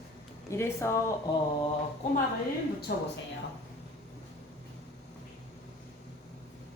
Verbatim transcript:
이래서 어, 꼬막을 묻혀보세요.